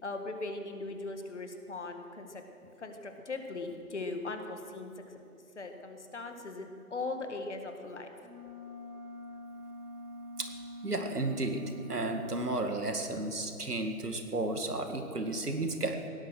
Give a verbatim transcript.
uh, preparing individuals to respond constructively to unforeseen circumstances in all the areas of life. Yeah, indeed, and the moral lessons gained through sports are equally significant.